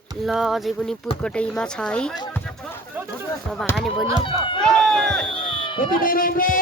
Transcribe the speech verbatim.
ल अझै पनि पुर्कटैमा छ है अब हाने पनि